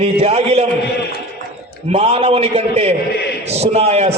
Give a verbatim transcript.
ఈ జాగిలం మానవుని కంటే సునాయాస